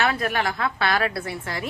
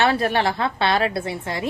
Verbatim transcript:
லாவெண்டர்ல அழகா farad design sorry.